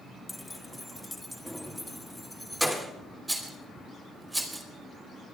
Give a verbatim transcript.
(no speech)